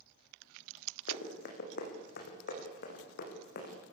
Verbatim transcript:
(no speech)